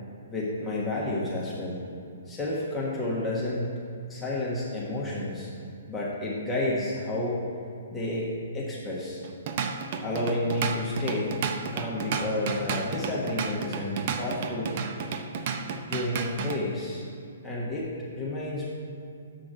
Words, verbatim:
with my values as well. Self control doesn't silence emotions, but it guides how they express, allowing me to stay calm because uh, disagreements and thoughtful giving praise, and it reminds